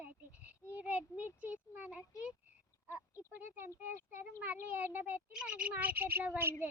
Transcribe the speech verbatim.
అయితే ఈ రెడ్ మిర్చీస్ మనకి ఇప్పుడే తెంపేస్తారు, మళ్ళీ ఎండబెట్టి మనకి మార్కెట్లో బంద్